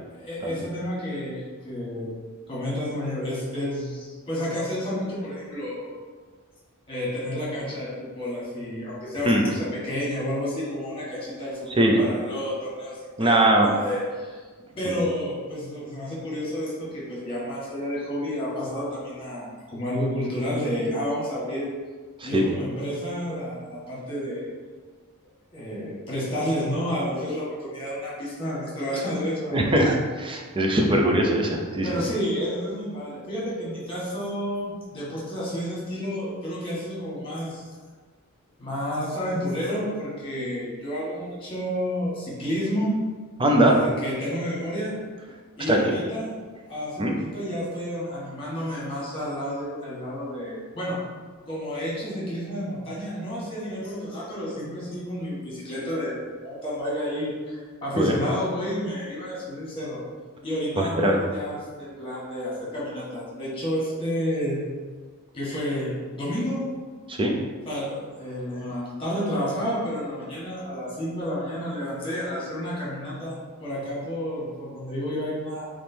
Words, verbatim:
E- Ese tema que, que comentas, Mario, es, es, pues acá se usa mucho, por ejemplo, eh, tener la cancha de fútbol así, aunque sea una Mm, cosa pequeña o algo así, como una canchita de fútbol para sí, luego torneos internos, una... de... Sí. Pero, pues lo que se me hace curioso esto, que pues ya más allá de hobby ha pasado también a, a como algo cultural de, ah, vamos a abrir yo como Sí, empresa la, la parte de eh, prestarles, ¿no? A darles la oportunidad de una pista a mis trabajadores para que... es súper curioso eso. Sí, Pero sí. sí, es, es muy padre. Fíjate que en mi caso, deportes así de ese estilo, creo que ha sido como más, más aventurero, porque yo hago mucho ciclismo desde Anda. que tengo memoria, y Hostia, que- ahorita, hace ¿Mm? poquito, ya estoy animándome más al lado, al lado de, bueno, como he hecho ciclismo de montaña, no así a nivel profesional, pero siempre sí con mi bicicleta de mountain bike ahí Joder. aficionado, voy y me iba a subir cerro. Y ahorita ando Ostras. ya en plan de hacer caminatas. De hecho, este, que fue domingo, Sí. o sea, en la tarde trabajaba, pero en la mañana, a las cinco de la mañana, le lancé a hacer una caminata por acá, por, por donde vivo yo, hay una